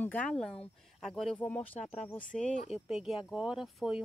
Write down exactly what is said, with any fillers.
um galão. Agora eu vou mostrar para você, eu peguei agora, foi